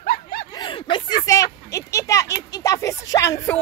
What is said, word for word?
Me see say it it a it, it a fi strong for